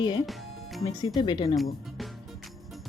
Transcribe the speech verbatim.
দিয়ে মিক্সিতে বেটে নেব।